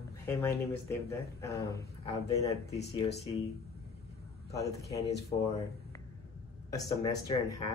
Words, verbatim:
Hey, my name is Devdutt. Um, I've been at the C O C College of the Canyons for a semester and a half.